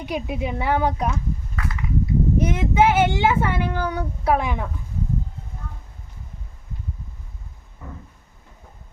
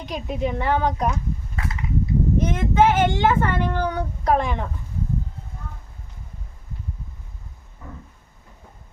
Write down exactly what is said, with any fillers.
ഇട്ടിട്ടുണ്ട്. നമുക്ക് ഇത് എല്ലാ സാധനങ്ങളും ഒന്ന് കളയണം.